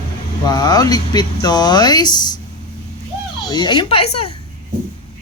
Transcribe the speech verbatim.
Wow, ligpit toys. Uy, ayun pa isa.